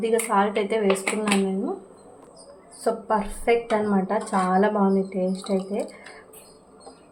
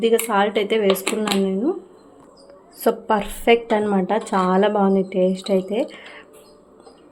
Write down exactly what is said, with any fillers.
కొద్దిగా సాల్ట్ అయితే వేసుకున్నాను నేను. సో పర్ఫెక్ట్ అనమాట, చాలా బాగుంది టేస్ట్ అయితే.